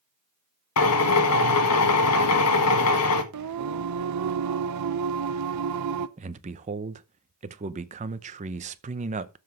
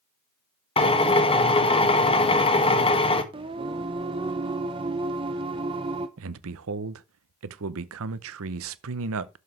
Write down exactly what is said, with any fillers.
And behold, it will become a tree springing up